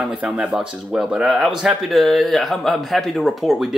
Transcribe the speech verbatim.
finally found that box as well. But uh, I was happy to, I'm, I'm happy to report we did